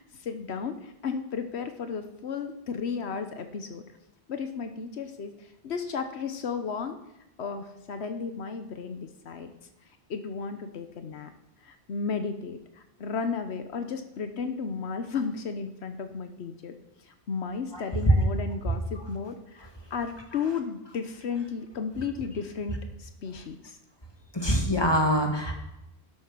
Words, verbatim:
sit down and prepare for the full three hours episode. But if my teacher says this chapter is so long, oh, suddenly my brain decides it want to take a nap, meditate, run away, or just pretend to malfunction in front of my teacher. My studying mode and gossip mode are two differently, completely different species. Yeah,